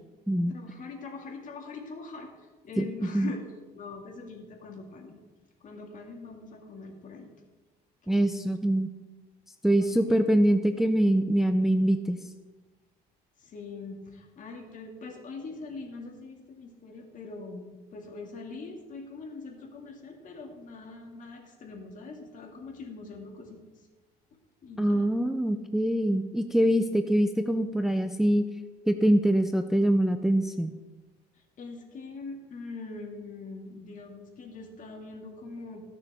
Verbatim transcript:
Mm. Trabajar y trabajar y trabajar y trabajar. Sí. Em, no, pues ahorita cuando paguen. Cuando paguen vamos a comer por ahí. Eso. mm. Estoy súper pendiente que me, me, me invites. Sí. Ay, pero pues hoy sí salí, no sé si viste mi historia, pero pues hoy salí, estoy como en un centro comercial, pero nada, nada extremo, ¿sabes? Estaba como chismoseando cositas. Y ya. Ah, ok. ¿Y qué viste? ¿Qué viste como por ahí así que te interesó, te llamó la atención? Es que, mm, digamos que yo estaba viendo como